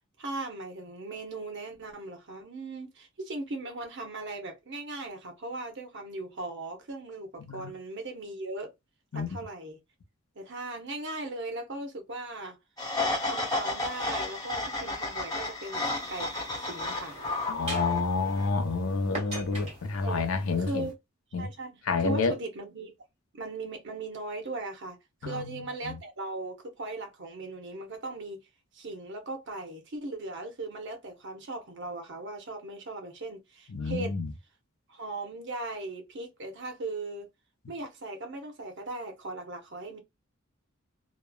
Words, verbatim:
ถ้าหมายถึงเมนูแนะนำเหรอคะอืมที่จริงพิมพ์เป็นคนทำอะไรแบบง่ายๆอะค่ะเพราะว่าด้วยความอยู่หอเครื่องมืออุปกรณ์มันไม่ได้มีเยอะอืมสักเท่าไหร่แต่ถ้าง่ายๆเลยแล้วก็รู้สึกว่าทำตามได้แล้วก็ที่พิมพ์ทำบ่อยก็จะเป็นแบบไก่ผัดขิงค่ะอ๋อเออเออดูน่าอร่อยนะเห็นคือเห็นเห็นใช่ขายๆคือวัตถุกันเยอะดิบมันมีมันมีมันมีน้อยด้วยอะค่ะอ๋อคือเอาจริงๆมันแล้วแต่เราคือพอยต์หลักของเมนูนี้มันก็ต้องมี ขิงแล้วก็ไก่ที่เหลือก็คือมันแล้วแต่ความชอบของเราอะค่ะว่าชอบไม่ชอบอย่างเช่นอืเห็ดมหอมใหญ่พริกแต่ถ้าคือไม่อยากใส่ก็ไม่ต้องใส่ก็ได้ขอหลักๆขอให้มี